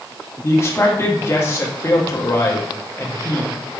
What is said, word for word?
The expected guests had failed to arrive, and he